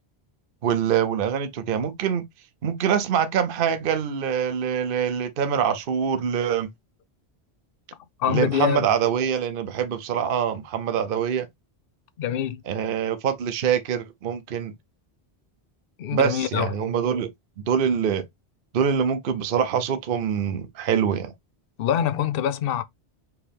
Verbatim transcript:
وال- والاغاني التركيه ممكن ممكن اسمع كام حاجه ل- ل- ل- لتامر عاشور، ل- عمرو دياب. لمحمد عدويه، لان بحب بصراحه محمد عدويه. جميل. آه، فضل شاكر ممكن. جميل بس أوي. يعني هم دول دول اللي دول اللي ممكن بصراحه صوتهم حلو يعني. والله أنا كنت بسمع